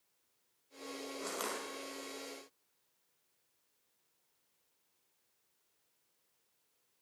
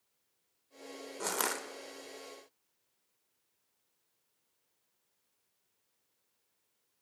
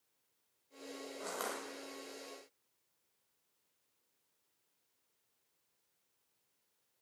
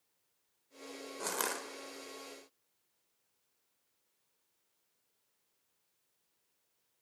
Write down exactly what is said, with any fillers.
(no speech)